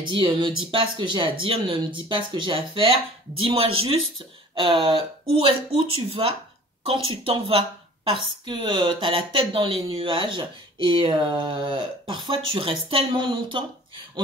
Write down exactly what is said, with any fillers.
Elle dit, ne me dis pas ce que j'ai à dire, ne me dis pas ce que j'ai à faire. Dis-moi juste euh, où, est, où tu vas quand tu t'en vas. Parce que euh, tu as la tête dans les nuages et euh, parfois tu restes tellement longtemps. On